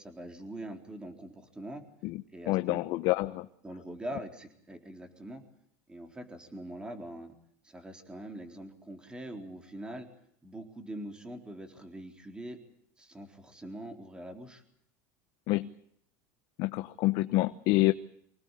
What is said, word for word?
ça va jouer un peu dans le comportement. Et à Oui, ce dans le moment, regard. dans le regard, ex- exactement. Et en fait, à ce moment-là, ben, ça reste quand même l'exemple concret où, au final, beaucoup d'émotions peuvent être véhiculées sans forcément ouvrir la bouche. Oui, d'accord, complètement. Et